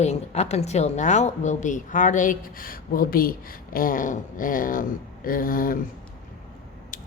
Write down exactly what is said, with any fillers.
up until now will be heartache, will be um, um, um,